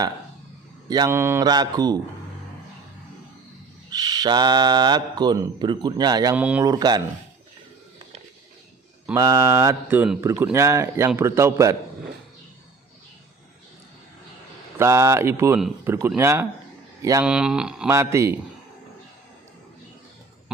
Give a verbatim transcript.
yang ragu. Syakun berikutnya yang mengulurkan. Madun berikutnya yang bertaubat. Taibun berikutnya yang mati.